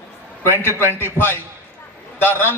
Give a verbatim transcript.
twenty twenty-five, the run